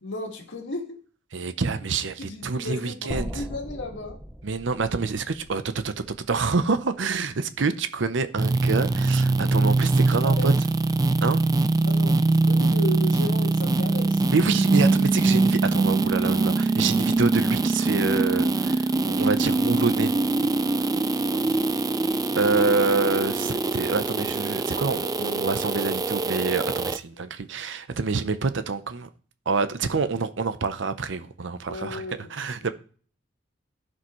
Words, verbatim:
Non, tu connais? Et gars, mais j'y allais J'ai tous j'ai les passé pendant week-ends. des années là-bas. Mais non, mais attends, mais est-ce que tu... Oh, attends, attends, attends, attends, attends. Est-ce que tu connais un gars... Attends, mais en plus, t'es grave un pote. Hein? Alors, tu connais le, le géant, il s'appelle Alex? Mais oui, mais attends, mais tu sais que j'ai une... vi- Attends, oh, oulala, oulala. J'ai une vidéo de lui qui se fait, euh, on va dire, boulonner. Euh... C'était... Attends, mais je... Tu sais quoi, on, on va assembler la vidéo, mais... Attends, mais c'est une dinguerie. Attends, mais j'ai mes potes, attends, comment... Oh, attends, tu sais quoi, on en, on en reparlera après, gros. On en reparlera Ouais, ouais, après. ouais.